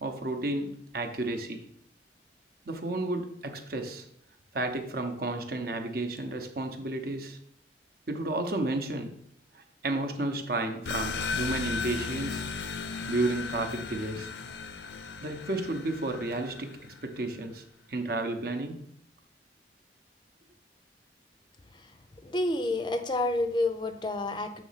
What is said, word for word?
of routine accuracy. The phone would express fatigue from constant navigation responsibilities. It would also mention emotional strain from human impatience during traffic delays. The request would be for realistic expectations in travel planning. The H R review would uh, act